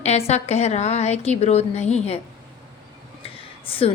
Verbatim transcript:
ऐसा कह रहा है कि विरोध नहीं है। सुन